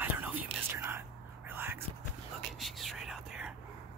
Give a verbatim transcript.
I don't know if you missed or not. Relax. Look, she's straight out there.